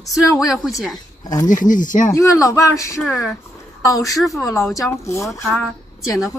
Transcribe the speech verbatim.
虽然我也会剪，啊，你你得剪，因为老爸是老师傅、老江湖，他剪的会。